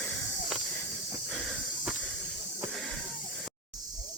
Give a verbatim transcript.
(no speech)